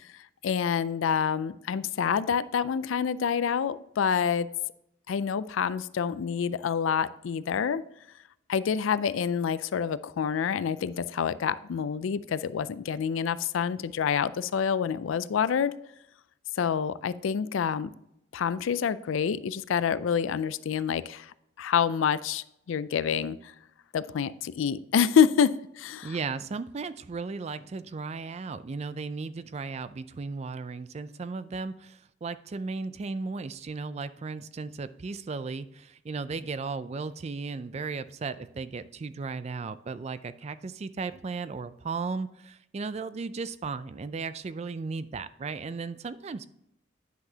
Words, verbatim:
And um, I'm sad that that one kind of died out, but I know palms don't need a lot either. I did have it in like sort of a corner, and I think that's how it got moldy because it wasn't getting enough sun to dry out the soil when it was watered. So I think um, palm trees are great. You just gotta really understand like h- how much you're giving the plant to eat. Yeah, some plants really like to dry out. You know, they need to dry out between waterings, and some of them like to maintain moist. You know, like for instance, a peace lily, you know, they get all wilty and very upset if they get too dried out. But like a cactusy type plant or a palm, you know, they'll do just fine, and they actually really need that, right? And then sometimes